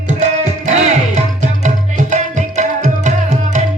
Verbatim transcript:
(no speech)